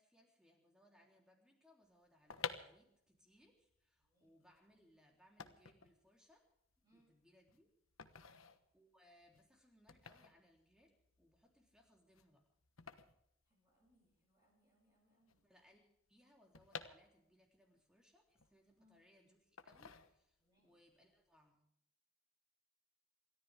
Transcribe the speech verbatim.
فيها الفراخ بزود عليها بابريكا وبزود عليها زيت كتير، وبعمل بعمل الجريل بالفرشه بالتتبيله دي، وبسخن النار قوي على الجريل وبحط الفراخ اصدمها بقى. حلوه قوي حلوه قوي قوي قوي قوي. بقلب فيها وازود عليها تتبيله كده بالفرشه بحيث انها تبقى طريه جوسي قوي ويبقى لها طعم.